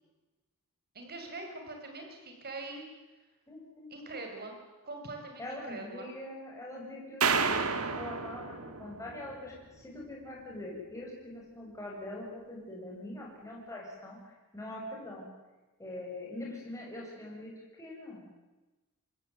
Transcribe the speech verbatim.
Engasguei completamente, fiquei Sim, sim. incrédula, completamente Ela incrédula. devia, ela devia mesmo, ela estava mesmo a contar e ela depois decide o que é que vai fazer. Eu, se estivesse no lugar dela, volto a dizer, na minha opinião, traição, não há perdão. É, ainda por cima, eles têm um miúdo pequeno.